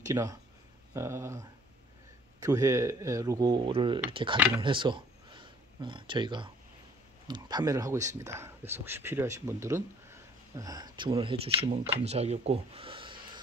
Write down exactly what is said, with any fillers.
특히나 어, 교회 로고를 이렇게 각인을 해서 어, 저희가 판매를 하고 있습니다. 그래서 혹시 필요하신 분들은 어, 주문을 해 주시면 감사하겠고,